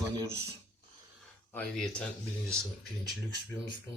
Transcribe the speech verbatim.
kullanıyoruz. Ayrıyeten birinci sınıf pirinç lüks bir musluğumuz.